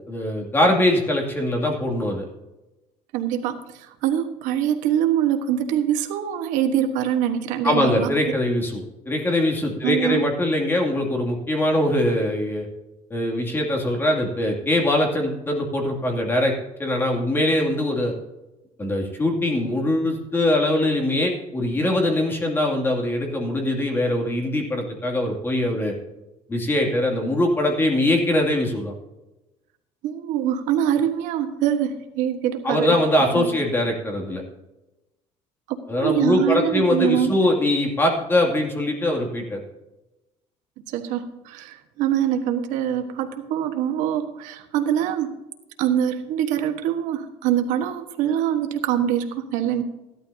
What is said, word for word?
அது கார்பேஜ் கலெக்ஷன்ல தான் போடணும் அது. கண்டிப்பா. அதுவும் பழைய தில்லு முல்லுக்கு வந்துட்டு விசுவா எழுதியிருப்பாருன்னு நெனைக்கிறேன் ஆமாங்க. இல்லைங்களா? திரைக்கதை விசு. திரைக்கதை விசு. திரைக்கதை ஆமா. மட்டும் இல்லைங்க. உங்களுக்கு ஒரு முக்கியமான ஒரு அ விஷயத்த சொல்றேன். அது பெ கே. பாலச்சந்தர்ன்னு போட்டிருப்பாங்க டைரக்ஷன். ஆனா உண்மையிலேயே வந்து ஒரு அந்த ஷூட்டிங் முழுது அளவிலுமே ஒரு இருபது நிமிஷம் தான் வந்து அவரு எடுக்க முடிஞ்சது. வேற ஒரு ஹிந்தி படத்துக்காக அவரு போய் அவரு பிஸி ஆயிட்டாரு. அந்த முழு படத்தையும் இயக்கினதே விசு தான். ஓ! ஆனா அருமையா வந்து அவர் எழுதியிருப்பாரு. தான் வந்து அசோசியேட் டைரக்டர் அதுல. அதனால அப்படியா? முழு படத்தையும் எனக்கு வந்து விசு நீ பார்த்துக்க அப்படின்னு சொல்லிட்டு அவரு போயிட்டாரு. அச்சச்சோ! ஆனா எனக்கு வந்து பார்த்தப்போ ரொம்ப அதில அந்த ரெண்டு கேரக்டரும் அந்த படம் ஃபுல்லா வந்துட்டு காமெடி இருக்கும்.